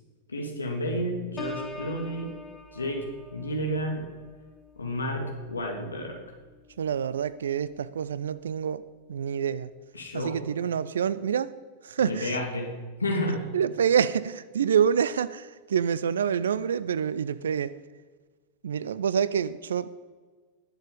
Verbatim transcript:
Christian Bale, George Clooney, Jake Gyllenhaal o Mark Wahlberg. Yo la verdad que de estas cosas no tengo ni idea. Yo Así que tiré una opción, mira. Le pegaste. Le pegué. Tiré una que me sonaba el nombre, pero y le pegué. Mira, vos sabés que yo